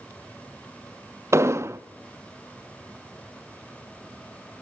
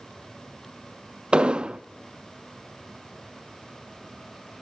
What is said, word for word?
(no speech)